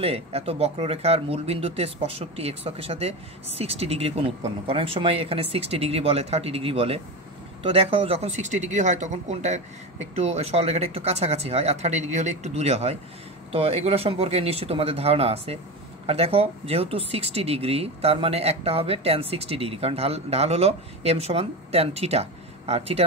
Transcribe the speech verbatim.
এত বক্ররেখার মূলবিন্দুতে স্পর্শকটি এক্স অক্ষের সাথে সিক্সটি ডিগ্রি কোণ উৎপন্ন করে। অনেক সময় এখানে সিক্সটি ডিগ্রি বলে, থার্টি ডিগ্রি বলে। তো দেখো যখন সিক্সটি ডিগ্রি হয় তখন কোণটা একটু সরলরেখাটা একটু কাছাকাছি হয়, আর থার্টি ডিগ্রি হলে একটু দূরে হয়। তো এগুলো সম্পর্কে নিশ্চয়ই তোমাদের ধারণা আছে। আর দেখো যেহেতু সিক্সটি ডিগ্রি তার মানে একটা হবে টেন সিক্সটি ডিগ্রি, কারণ ঢাল ঢাল হলো এম সমান টেন থিটা, আর থিটা